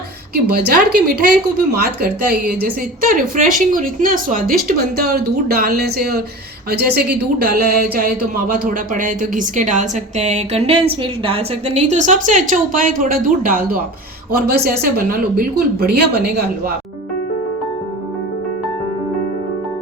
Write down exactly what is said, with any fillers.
कि बाजार की मिठाई को भी मात करता है ये, जैसे इतना रिफ्रेशिंग और इतना स्वादिष्ट बनता है। और दूध डालने से, और जैसे कि दूध डाला है, चाहे तो मावा थोड़ा पड़ा है तो घिस के डाल सकते हैं, कंडेंस मिल्क डाल सकते हैं, नहीं तो सबसे अच्छा उपाय है थोड़ा दूध डाल दो आप और बस ऐसे बना लो, बिल्कुल बढ़िया बनेगा हलवा।